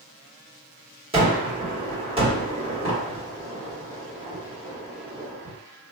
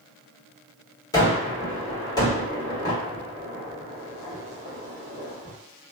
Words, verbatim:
(no speech)